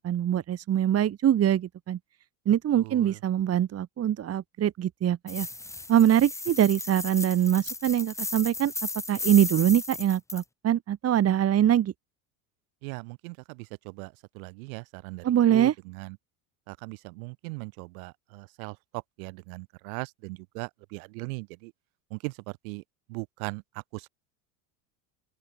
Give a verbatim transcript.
kan, membuat resume yang baik juga gitu kan. Dan itu mungkin Betul. bisa membantu aku untuk upgrade gitu ya, Kak, ya. Wah menarik sih dari saran dan masukan yang Kakak sampaikan, apakah ini dulu nih, Kak, yang aku lakukan atau ada hal lain lagi? Iya, mungkin Kakak bisa coba satu lagi ya saran Oh dariku boleh? dengan Kakak bisa mungkin mencoba eh, self talk ya dengan keras dan juga lebih adil nih. Jadi mungkin seperti bukan aku